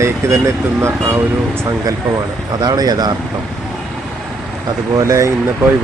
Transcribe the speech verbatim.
ലേക്ക് തന്നെ എത്തുന്ന ആ ഒരു സങ്കല്പമാണ്, അതാണ് യഥാർത്ഥം. അതുപോലെ ഇന്നിപ്പോൾ